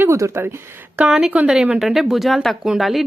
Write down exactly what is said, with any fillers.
కుదురుతుంది. కానీ కొందరు ఏమంటారంటే భుజాలు తక్కువ ఉండాలి,